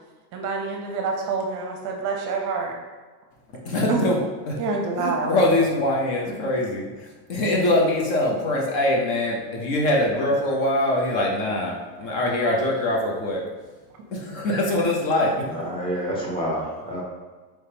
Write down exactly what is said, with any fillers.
And by the end of it, I told him, I said, bless your heart. You're in denial. Bro, this Y N is crazy. It look like me telling Prince, hey man, if you had a girl for a while, he's like, nah. All right, here, I jerk her off real quick. That's what it's like. Oh, uh, yeah, that's wild. Uh,